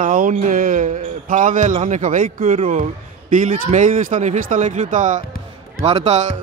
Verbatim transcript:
Án uh, Pavel, hann eitthvað veikur og Bilic meiðist hann í fyrsta leikluta. Var þetta